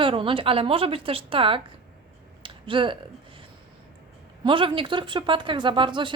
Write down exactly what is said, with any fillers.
runąć, ale może być też tak, że może w niektórych przypadkach za bardzo się